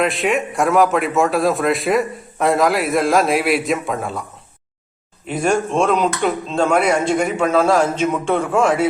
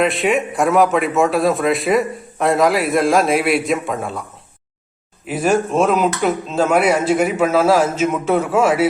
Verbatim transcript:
Fresh, கர்மாப்பொடி போட்டதும் fresh. அதனால் இதெல்லாம் நைவேத்தியம் பண்ணலாம். இது ஒரு முட்டு, இந்த மாதிரி அஞ்சு கறி பண்ணோன்னா அஞ்சு முட்டு இருக்கும். அடியில்